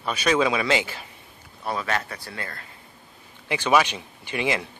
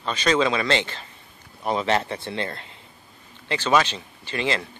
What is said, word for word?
I'll show you what I'm going to make with all of that that's in there. Thanks for watching and tuning in.